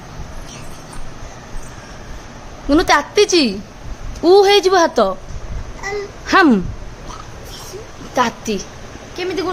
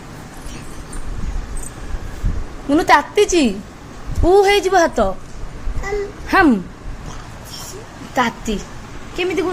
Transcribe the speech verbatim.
ଗୁନୁ ତାତିଛି ଉ ହେଇଯିବ ହାତ ହମ୍ ତାତି କେମିତି